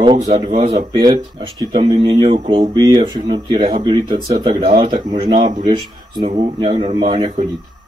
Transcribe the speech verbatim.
rok, za dva, za pět, až ti tam vyměňují klouby a všechno ty rehabilitace a tak dále, tak možná budeš znovu nějak normálně chodit.